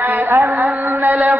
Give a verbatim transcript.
أن له